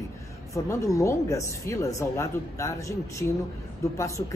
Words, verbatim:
formando longas filas ao lado argentino do Passo